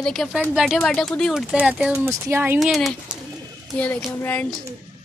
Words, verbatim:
देखिए फ्रेंड्स बैठे बैठे खुद ही उठते रहते हैं, मस्तियाँ आई हुई हैं। ये देखें फ्रेंड्स